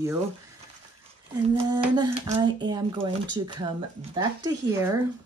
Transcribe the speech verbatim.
you. And then I am going to come back to here